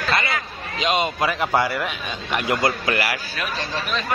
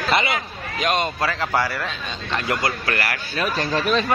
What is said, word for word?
Halo, yo, porek kabare rek, gak jombol belas. Yo, jenggote wis